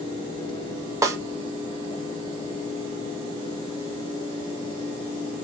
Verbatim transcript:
(no speech)